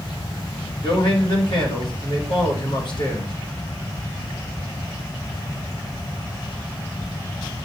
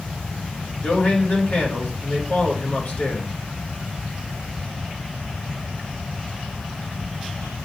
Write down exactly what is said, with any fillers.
Joe handed them candles, and they followed him upstairs.